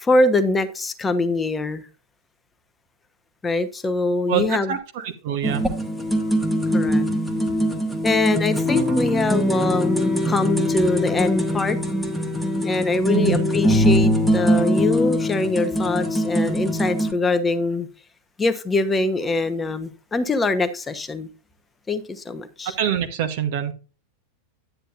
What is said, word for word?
for the next coming year, right? So Well, you that's have actually true. Yeah. correct. And I think we have um, come to the end part. And I really appreciate uh, you sharing your thoughts and insights regarding gift giving. And um, until our next session, thank you so much. Until the next session, then.